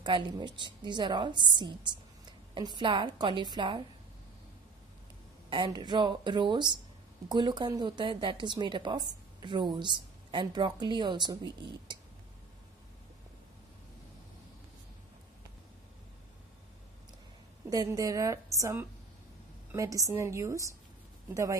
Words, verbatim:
kali mirch. These are all seeds. And flower, cauliflower and ro rose. Gulukand hota hai, that is made up of rose. And broccoli also we eat. Then there are some medicinal use. Dawai